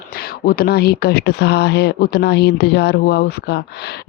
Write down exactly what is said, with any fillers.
उतना ही कष्ट सहा है, उतना ही इंतज़ार हुआ उसका।